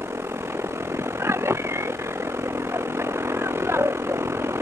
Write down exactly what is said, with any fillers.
(no speech)